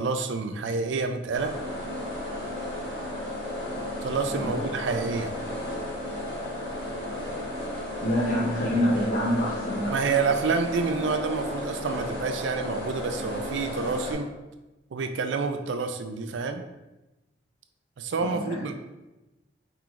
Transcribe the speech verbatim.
طلاسم حقيقية متقالة، طلاسم موجودة حقيقية. لا يا عم خلينا بعيد عنها احسن. ما هي الأفلام دي من النوع ده المفروض أصلا ما تبقاش يعني موجودة، بس هو في طلاسم وبيتكلموا بالطلاسم دي، فاهم؟ بس هو المفروض